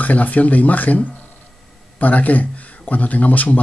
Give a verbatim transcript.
congelación de imagen. ¿Para qué? Cuando tengamos un